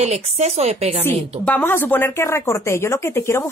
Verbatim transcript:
el exceso de pegamento. Sí, vamos a suponer que recorté. Yo lo que te quiero mostrar